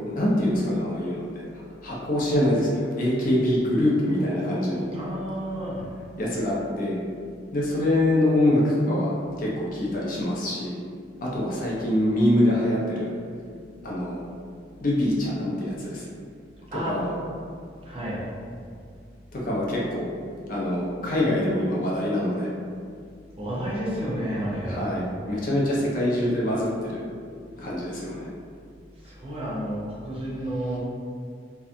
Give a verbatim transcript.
なんていうんですかね、ああいうので箱知らないですけど エーケービー グループみたいな感じのやつがあって、でそれの音楽とかは結構聴いたりしますし、あとは最近ミームで流行ってるあのルビーちゃんってやつですとかはいとかは結構あの海外でも今話題なので、話題ですよね、あれ。はい、めちゃめちゃ世界中でバズってる感じですよね。すごい、あの黒人の